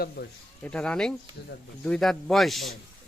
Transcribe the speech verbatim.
এটা রানিং দুই দাঁত বয়স।